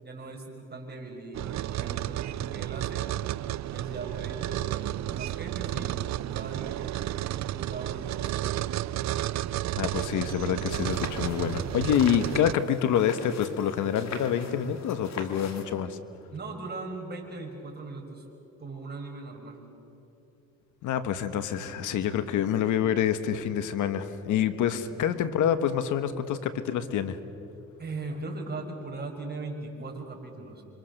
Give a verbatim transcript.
ya no es tan débil y que él hace es ya muy Ah, pues sí, es verdad que sí se escucha muy bueno. Oye, ¿y cada capítulo de este, pues por lo general dura veinte minutos o pues dura mucho más? No, duran veinte veinticuatro minutos, como un anime normal. Ah, pues entonces, sí, yo creo que me lo voy a ver este fin de semana. Y pues cada temporada, pues más o menos, ¿cuántos capítulos tiene? Eh, creo que cada temporada tiene veinticuatro capítulos.